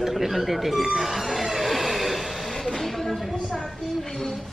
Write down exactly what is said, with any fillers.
Seperti mendidih.